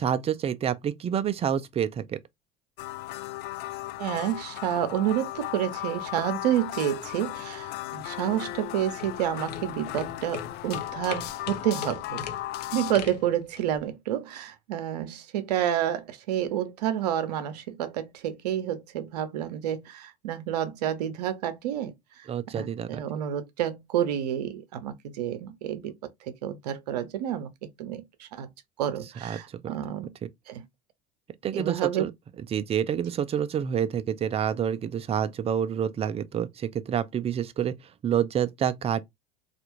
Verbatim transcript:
সাহায্য চাইতে আপনি কিভাবে সাহস পেয়ে থাকেন? হ্যাঁ, সা অনুরোধ তো করেছি, সাহায্যই চেয়েছি। সাহসটা পেয়েছি যে আমাকে বিপদটা উদ্ধার হতে হবে। বিপদে পড়েছিলাম একটু। আ সেটা সেই উদ্ধার হওয়ার মানসিকতা থেকেই হচ্ছে ভাবলাম যে না লজ্জা দ্বিধা কাটিয়ে আ লজ্জা দ্বিধা কাটে। অনুরোধটা করি এই আমাকে যে আমাকে এই বিপদ থেকে উদ্ধার করার জন্য আমাকে তুমি একটু সাহায্য করো। সাহায্য আ করতে হবে, ঠিক। এ এটা কিন্তু এভাবে সচর জি, জি, এটা জি। কিন্তু সচরাচর হয়ে থাকে যে নানা ধরনের কিন্তু সাহায্য বা অনুরোধ লাগে। তো সেক্ষেত্রে আপনি বিশেষ করে লজ্জাটা কাট